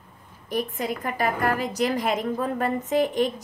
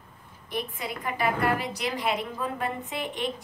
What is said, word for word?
એક સરીખા ટાંકા આવે જેમ હેરિંગબોન બનશે, એક